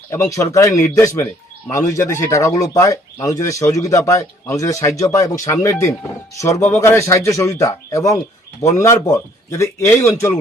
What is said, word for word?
এবং সরকারের নির্দেশ মেনে মানুষ যাতে সেই টাকাগুলো পায়, মানুষ যাতে সহযোগিতা পায়, মানুষ যাতে সাহায্য পায় এবং সামনের দিন সর্বপ্রকারের সাহায্য সহযোগিতা এবং বন্যার পর যাতে এই অঞ্চলগুলো